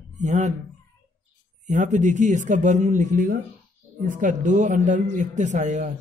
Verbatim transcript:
यहाँ यहाँ पे देखिए इसका वर्गमूल निकलेगा, इसका दो अंडर रूट इकतीस आएगा।